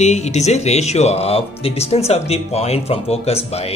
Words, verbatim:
It is a ratio of the distance of the point from focus by